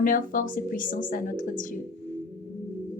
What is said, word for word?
Honneur, force et puissance à notre Dieu.